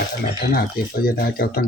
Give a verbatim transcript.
สนาธนาเทพยดาเจ้าทั้ง